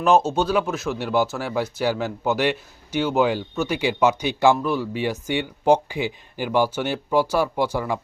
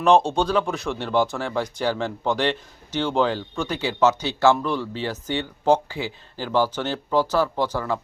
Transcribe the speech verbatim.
উপজেলা পরিষদ নির্বাচনে ভাইস চেয়ারম্যান পদে টিউবওয়েল প্রতীকের প্রার্থী কামরুল বিএসসির পক্ষে নির্বাচনী প্রচার প্রচারণা